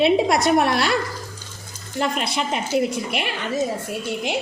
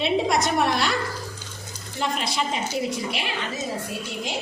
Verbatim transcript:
ரெண்டு பச்சை மிளகா நல்லா ஃப்ரெஷ்ஷாக தட்டி வச்சுருக்கேன், அது சேர்த்தியுமே